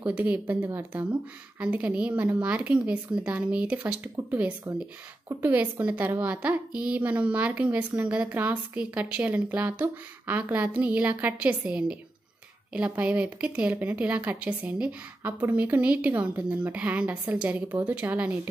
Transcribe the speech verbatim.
కొద్దిగా ఇబ్బంది పడతాము. అందుకని మనం మార్కింగ్ వేసుకున్న దాని మీద ఫస్ట్ కుట్టు వేసుకోండి. కుట్టు వేసుకున్న తర్వాత ఈ మనం మార్కింగ్ వేసుకున్నాం కదా, క్రాస్కి కట్ చేయాలని క్లాత్, ఆ క్లాత్ని ఇలా కట్ చేసేయండి. ఇలా పై వైపుకి తేలిపోయినట్టు ఇలా కట్ చేసేయండి. అప్పుడు మీకు నీట్గా ఉంటుంది అనమాట. హ్యాండ్ అస్సలు జరిగిపోదు, చాలా నీట్గా